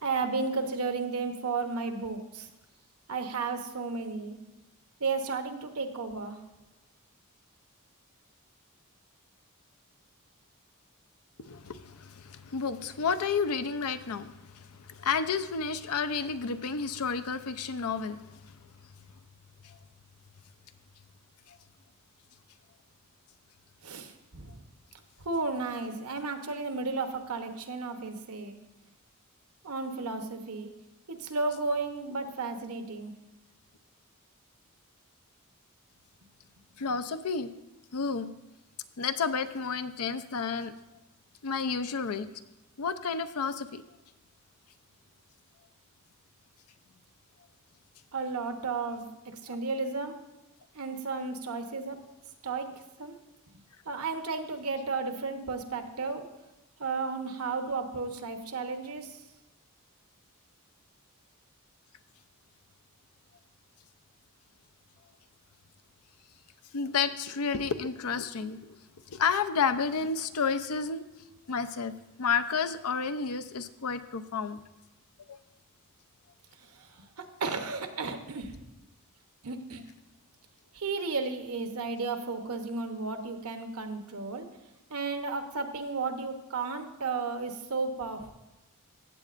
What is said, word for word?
I have been considering them for my books. I have so many. They are starting to take over. Books. What are you reading right now? I just finished a really gripping historical fiction novel. Oh, nice. I'm actually in the middle of a collection of essays on philosophy. It's slow going but fascinating. Philosophy? Ooh, that's a bit more intense than my usual reads. What kind of philosophy? A lot of existentialism and some stoicism. Stoicism. Uh, I'm trying to get a different perspective uh, on how to approach life challenges. That's really interesting. I have dabbled in Stoicism myself. Marcus Aurelius is quite profound. He really is. The idea of focusing on what you can control and accepting what you can't uh, is so powerful.